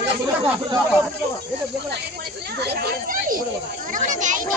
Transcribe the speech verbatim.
এটা